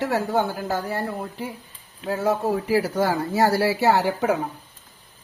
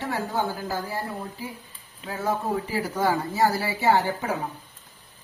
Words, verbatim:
വെന്ത് വന്നിട്ടുണ്ട്. അത് ഞാൻ ഊറ്റി വെള്ളമൊക്കെ ഊറ്റി എടുത്തതാണ്. ഇനി അതിലേക്ക് അരപ്പിടണം.